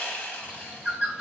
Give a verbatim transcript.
(no speech)